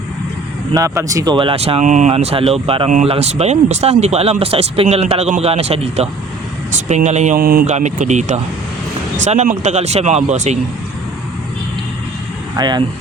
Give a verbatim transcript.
napansin ko wala siyang ano sa loob, parang langs ba yun? Basta hindi ko alam, basta spring na lang talaga magana siya dito. Spring na lang yung gamit ko dito. Sana magtagal siya mga bossing. Ayan.